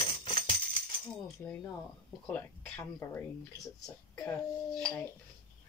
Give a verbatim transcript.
Probably not. We'll call it a camberine because it's a curved shape.